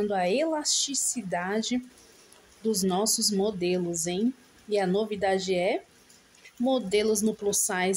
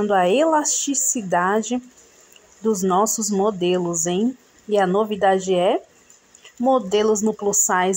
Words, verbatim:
a elasticidade dos nossos modelos, hein? E a novidade é modelos no plus size